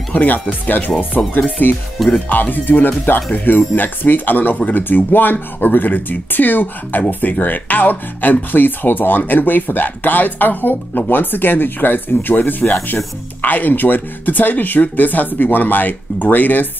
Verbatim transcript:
putting out the schedule. So we're gonna see, we're gonna obviously do another Doctor Who next week. I don't know if we're gonna do one or we're gonna do two. I will figure it out, and please hold on and wait for that. Guys, I hope once again that you guys enjoyed this reaction. I enjoyed, to tell you the truth, this has to be one of my greatest